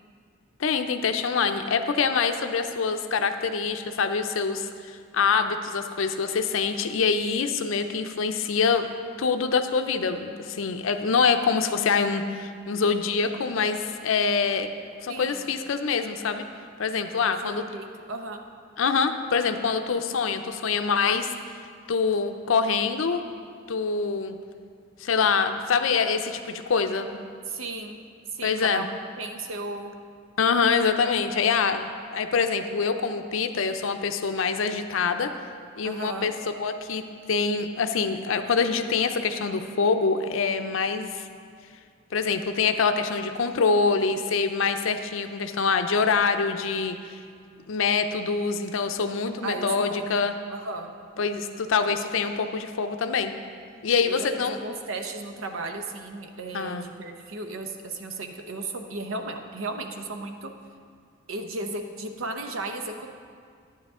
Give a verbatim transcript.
Tem, tem teste online. É porque é mais sobre as suas características, sabe? Os seus hábitos, as coisas que você sente. E aí isso meio que influencia tudo da sua vida. Assim, é, não é como se fosse ah, um, um zodíaco, mas é, são coisas físicas mesmo, sabe? Por exemplo, ah, quando tu... Aham. Uhum. Por exemplo, quando tu sonha, tu sonha mais tu correndo, tu... sei lá, sabe esse tipo de coisa? Sim, sim. Pois é. Tem o seu... Aham, uhum, exatamente. Aí, ah, aí, por exemplo, eu como Pita, eu sou uma pessoa mais agitada e uhum. uma pessoa que tem, assim, quando a gente tem essa questão do fogo, é mais... Por exemplo, tem aquela questão de controle, ser mais certinho com questão ah, de horário, de métodos, então eu sou muito ah, metódica, uhum. pois tu talvez tenha um pouco de fogo também. E aí você eu não... alguns testes no trabalho, assim, ah. de perfil, eu, assim, eu sei que eu sou, e realmente, realmente eu sou muito de, de planejar e executar.